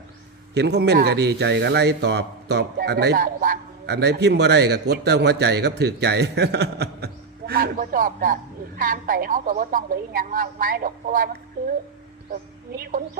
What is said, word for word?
เห็นคอมเมนต์ก็ดีใจก็ไล่ตอบตอบอันใดอันใดพิมพ์บ่ได้ก็กดแต่หัวใจกับถึกใจมันบ่ชอบก็ทานไปเฮาก็บ่ต้องไปหยังมากมายดอกเพราะว่ามันคือมีคนช